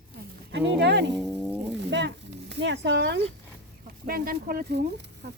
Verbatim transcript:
อันนี้เด้อนี่แบ่งเนี่ยสองแบ่งกันคนละถุง